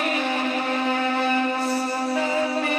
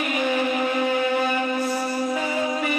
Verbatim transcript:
(no speech)